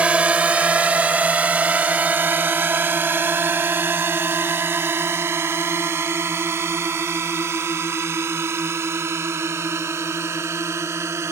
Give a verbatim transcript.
(no speech)